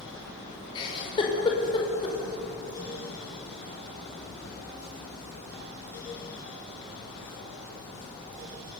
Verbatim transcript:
(no speech)